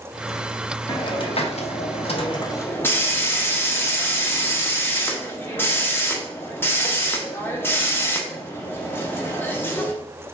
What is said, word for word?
(no speech)